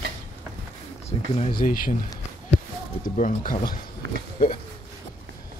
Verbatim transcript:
Synchronization with the brown color.